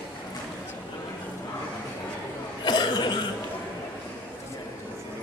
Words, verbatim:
(no speech)